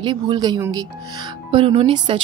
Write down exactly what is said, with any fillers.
भूल गई होंगी, पर उन्होंने सच